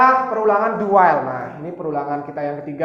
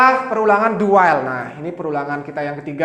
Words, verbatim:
Perulangan do while. Nah, ini perulangan kita yang ketiga.